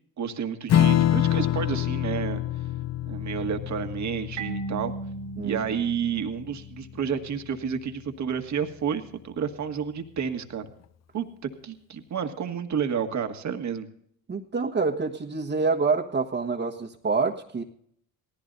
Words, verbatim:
gostei muito de, de praticar esportes assim, né? Meio aleatoriamente e tal. Hum. E aí, um dos, dos projetinhos que eu fiz aqui de fotografia foi fotografar um jogo de tênis, cara. Puta, que, que... Mano, ficou muito legal, cara. Sério mesmo. Então, cara, o que eu te dizer agora, que eu tava falando um negócio de esporte, que